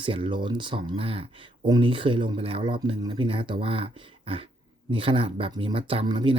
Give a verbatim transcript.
เสียนโล้นสองหน้าองค์นี้เคยลงไปแล้วรอบหนึ่งนะพี่นะแต่ว่าอ่ะนี่ขนาดแบบมีมัดจำนะพี่นะ